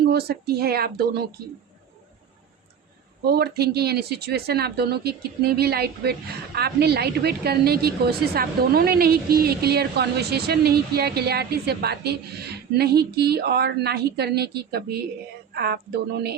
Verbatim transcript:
हो सकती है आप दोनों की। ओवर थिंकिंग यानी सिचुएशन आप दोनों की कितनी भी लाइट वेट, आपने लाइट वेट करने की कोशिश आप दोनों ने नहीं की, क्लियर कॉन्वर्सेशन नहीं किया, क्लियरिटी से बातें नहीं की और ना ही करने की कभी आप दोनों ने